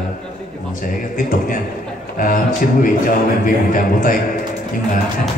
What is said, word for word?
Mình sẽ tiếp tục nha. À, xin quý vị cho em viên một tràng vỗ tay. Nhưng mà